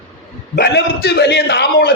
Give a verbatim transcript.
ബലത്തിൽ വലിയ നാമമുള്ള